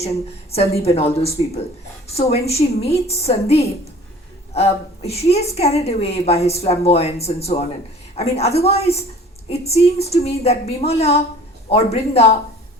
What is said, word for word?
Sandeep and all those people. So when she meets Sandeep, uh, she is carried away by his flamboyance and so on. And I mean, otherwise, it seems to me that Bimala or Brinda